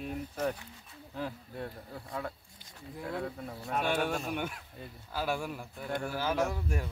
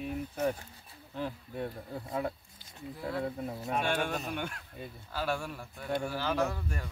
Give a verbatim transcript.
तीन चार हां दे आडा आडा आडा